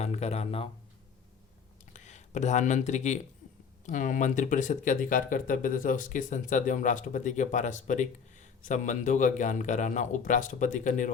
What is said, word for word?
प्रदान कराना। प्रधानमंत्री की मंत्रिपरिषद के अधिकार कर्तव्य तथा उसके संसद एवं राष्ट्रपति के पारस्परिक संबंधों का ज्ञान कराना। उपराष्ट्रपति का निर्वाचन